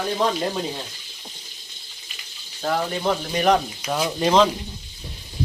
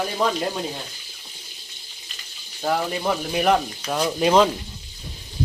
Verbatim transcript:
เลมอนได้มื้อนี้ฮะซาวเลมอนหรือเมลอนซาวเลมอน